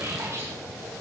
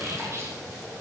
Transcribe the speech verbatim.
(no speech)